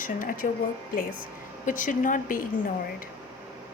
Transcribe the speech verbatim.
at your workplace, which should not be ignored.